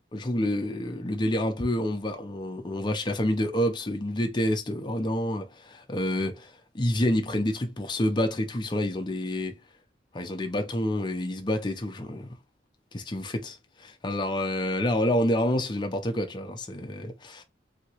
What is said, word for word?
Je trouve le, le délire un peu, on va, on, on va chez la famille de Hobbes, ils nous détestent, oh non, euh, ils viennent, ils prennent des trucs pour se battre et tout, ils sont là, ils ont des, enfin, ils ont des bâtons et ils se battent et tout. Genre, qu'est-ce que vous faites? Alors euh, là, là, on est vraiment sur du n'importe quoi, tu vois. Genre, c'est...